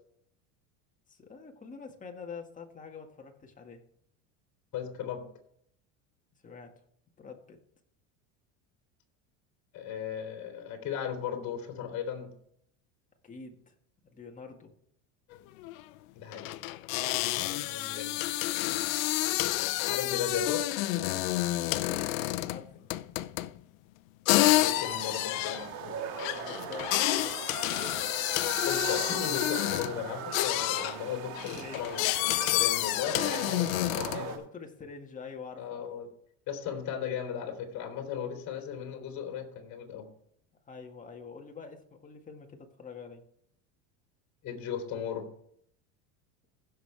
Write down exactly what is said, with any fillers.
س- آه، كلنا سمعنا ده يا اسطى، هات لي حاجة ما اتفرجتش عليه. فايت كلاب. سمعته. براد بيت. آه، اكيد عارف برضه شاتر ايلاند. أكيد. ليوناردو. ده حقيقي. جامد. عارف جلادياتور. عارفه. فيلم برضه محترم. عارفه. قصة قصة ده معاه قصة اللي هو دكتور ايه؟ سترونج سترينج ده. دكتور سترينج، أيوة عارفه طبعا. اه يس البتاع ده جامد على فكرة عامة، هو لسه نازل منه جزء قريب كان جامد أوي. أيوة أيوة، قول لي بقى اسم، قول لي فيلم كده اتفرج عليه. ايدج اوف تومورو.